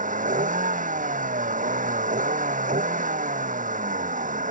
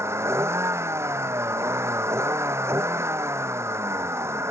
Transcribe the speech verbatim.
(no speech)